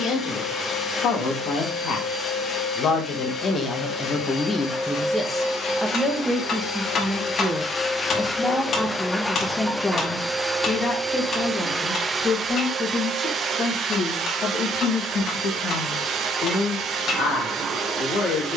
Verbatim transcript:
entered, followed by a cat, larger than any I had ever believed to exist, of no great distance from next door. A small affluent of the Saint Johns gave access by water to a point within six French leagues of a timid country town. The word, ah, the word